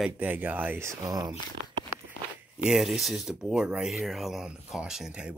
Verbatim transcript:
Like that, guys. Um, yeah, this is the board right here. Hold on, the caution table.